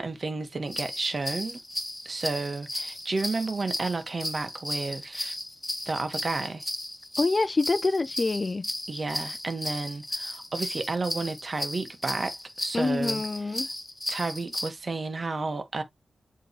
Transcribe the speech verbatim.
and things didn't get shown. So do you remember when Ella came back with the other guy? Oh yeah, she did, didn't she? Yeah, and then obviously Ella wanted Tyreek back, so mm-hmm. Tyreek was saying how uh,